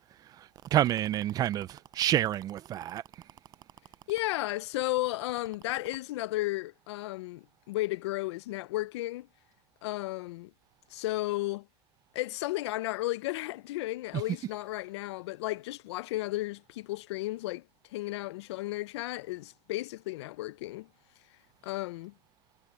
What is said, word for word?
come in and kind of sharing with that. Yeah, so um, that is another um, way to grow is networking. Um, so it's something I'm not really good at doing, at least not right now, but like just watching other people's streams, like hanging out and showing their chat is basically networking. Um,